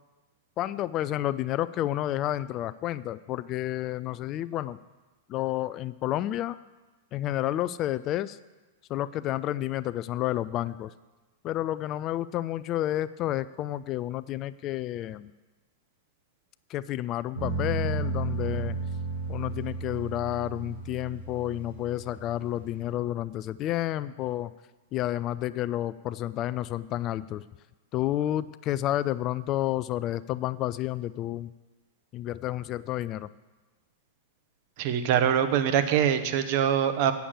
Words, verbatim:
¿Cuándo? Pues en los dineros que uno deja dentro de las cuentas, porque no sé si, bueno, lo, en Colombia, en general los C D Ts son los que te dan rendimiento, que son los de los bancos. Pero lo que no me gusta mucho de esto es como que uno tiene que, que firmar un papel donde uno tiene que durar un tiempo y no puede sacar los dineros durante ese tiempo, y además de que los porcentajes no son tan altos. ¿Tú qué sabes de pronto sobre estos bancos así donde tú inviertes un cierto dinero? Sí, claro, bro. Pues mira que de hecho yo ah,